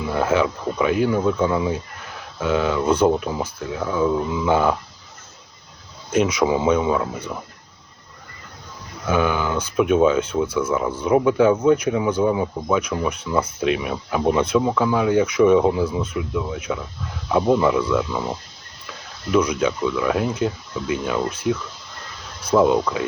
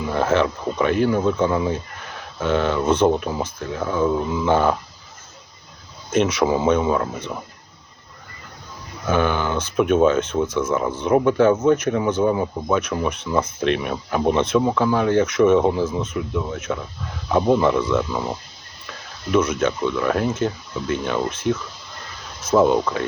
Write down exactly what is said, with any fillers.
Герб України виконаний в золотому стилі, а на іншому моєму армизу. Сподіваюсь, ви це зараз зробите, а ввечері ми з вами побачимось на стрімі. Або на цьому каналі, якщо його не знесуть до вечора, або на резервному. Дуже дякую, дорогенькі. Обійняв усіх. Слава Україні!